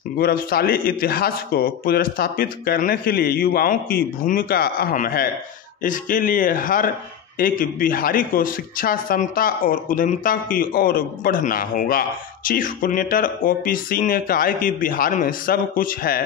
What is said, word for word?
गौरवशाली इतिहास को पुनर्स्थापित करने के लिए युवाओं की भूमिका अहम है। इसके लिए हर एक बिहारी को शिक्षा, समता और उद्यमिता की ओर बढ़ना होगा। Chief coordinator O P Singh ने कहा कि बिहार में सब कुछ है